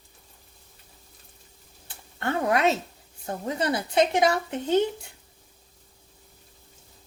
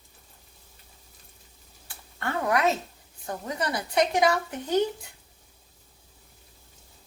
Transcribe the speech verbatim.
All right, so we're going to take it off the heat.